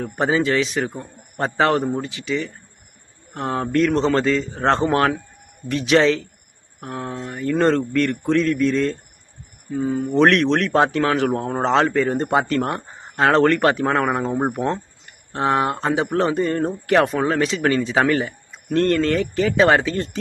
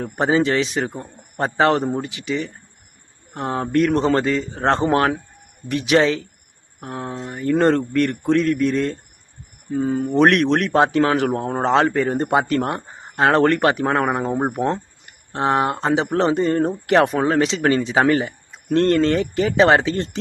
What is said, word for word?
பதினஞ்சு வயசு இருக்கும். பத்தாவது முடிச்சுட்டு பீர் முகமது, ரகுமான், விஜய், இன்னொரு பீர் குருவி பீர், ஒலி ஒலி பாத்திமான்னு சொல்லுவோம். அவனோட ஆள் பேர் வந்து பாத்திமா, அதனால் ஒலி பாத்திமான்னு அவனை நாங்கள் வம்பிழுப்போம். அந்த புள்ள வந்து நோக்கியா ஃபோனில் மெசேஜ் பண்ணிருந்துச்சு தமிழில், நீ என்னையே கேட்ட வார்த்தைக்கு